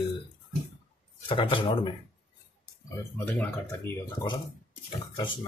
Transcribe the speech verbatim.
Esta carta es enorme. A ver, no tengo una carta aquí de otra cosa. Esta carta es una